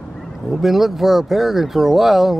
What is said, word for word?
We've been looking for our peregrine for a while.